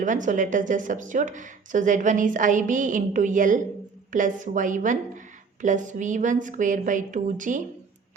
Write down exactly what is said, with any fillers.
L one. So let us just substitute. So Z one is I B into L plus Y one plus V one square by two G